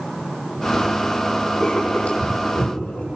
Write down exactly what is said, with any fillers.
(no speech)